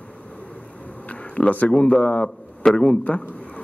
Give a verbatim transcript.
La segunda pregunta